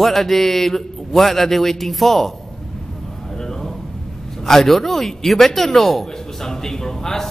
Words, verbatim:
What are they? What are they waiting for? I don't know. I don't know. You better know. Something from us.